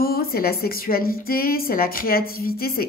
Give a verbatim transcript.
c'est la sexualité, c'est la créativité, c'est